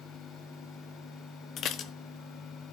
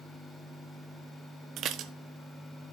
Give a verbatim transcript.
(no speech)